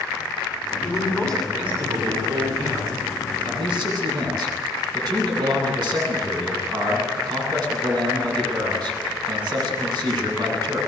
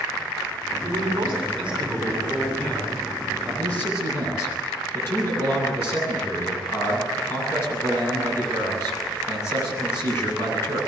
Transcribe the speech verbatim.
It was most festival of old time, at least six events. The two that belong to the second period are the conquest of the land by the Arabs and subsequent seizure by the Turks.